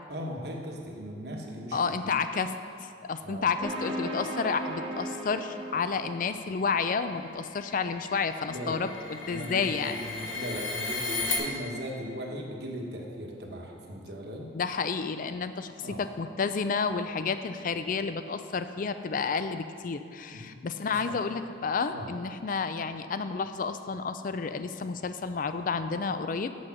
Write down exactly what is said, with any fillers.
اه ايه قصدك الناس اللي مش اه انت عكست. اصل انت عكست، قلت بتأثر ع- بتأثر على الناس الواعية وما بتأثرش على اللي مش واعية، فانا لا لا استغربت قلت لا ازاي لا يعني. لا لا قصدي كل ما زاد الوعي بقل التأثير تبعها، فهمت علي؟ ده حقيقي، لان انت شخصيتك اه متزنة والحاجات الخارجية اللي بتأثر فيها بتبقى اقل بكتير. بس انا عايزة اقول لك بقى ان احنا يعني انا ملاحظة اصلا اثر لسه مسلسل معروض عندنا قريب